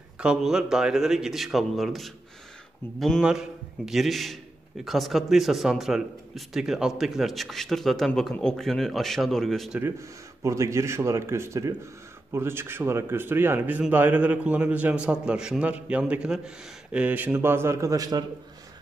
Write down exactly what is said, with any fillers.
kablolar dairelere gidiş kablolarıdır. Bunlar giriş kaskatlıysa santral, üstteki alttakiler çıkıştır. Zaten bakın ok yönü aşağı doğru gösteriyor. Burada giriş olarak gösteriyor. Burada çıkış olarak gösteriyor. Yani bizim dairelere kullanabileceğimiz hatlar şunlar. Yandakiler. Ee, şimdi bazı arkadaşlar